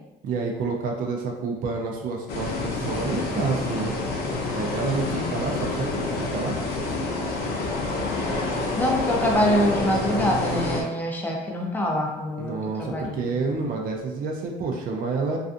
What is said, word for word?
E aí colocar toda essa culpa nas suas costas não é fácil. Não, porque eu trabalho de madrugada, né? Minha chefe não tá lá. Nossa, porque numa dessas ia ser, pô, chama ela